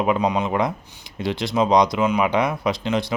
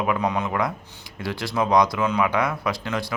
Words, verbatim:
పాటు మమ్మల్ని కూడా. ఇది వచ్చేసి మా బాత్రూమ్ అనమాట. ఫస్ట్ నేను వచ్చిన